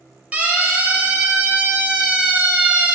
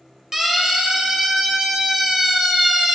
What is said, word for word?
(no speech)